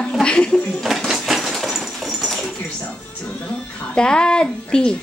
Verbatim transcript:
Daddy.